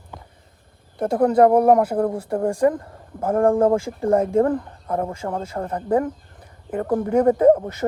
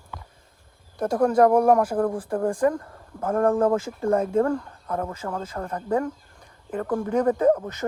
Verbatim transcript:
ততক্ষণ যা বললাম আশা করি বুঝতে পেরেছেন। ভালো লাগলে অবশ্যই একটি লাইক দেবেন আর অবশ্যই আমাদের সাথে থাকবেন। এরকম ভিডিও পেতে অবশ্যই